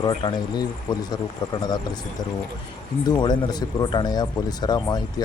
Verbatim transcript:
ಠಾಣೆಯಲ್ಲಿ ಪೊಲೀಸರು ಪ್ರಕರಣ ದಾಖಲಿಸಿದ್ದರು. ಇಂದು ಹೊಳೆನರಸೀಪುರ ಠಾಣೆಯ ಪೊಲೀಸರ ಮಾಹಿತಿ